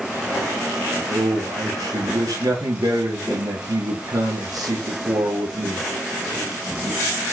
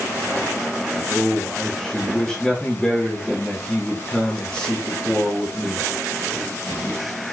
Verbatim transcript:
Oh, I wish nothing better than that he would come and seek the quarrel with me.